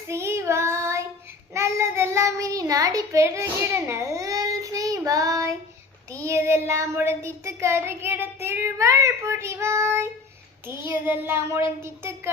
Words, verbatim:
செய்வாய், நல்லதெல்லாம் இனி நாடி பெருகிட நல்லல் செய்வாய், தீயதெல்லாம் உடந்தித்து கருகிட திருவள் பொழிவாய், தீயதெல்லாம் உடந்தித்து